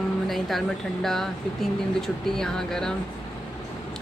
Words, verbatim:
नैनीताल में ठंडा, फिर तीन दिन की छुट्टी, यहाँ गर्म।